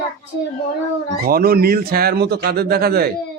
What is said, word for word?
ঘন নীল ছায়ার মতো কাদের দেখা যায়?